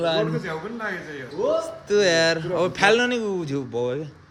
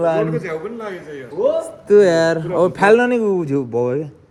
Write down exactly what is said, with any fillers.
तो यार और फैलना नहीं वो जो बॉय